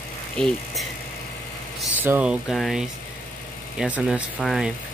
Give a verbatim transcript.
eight. So guys, yes, and that's five.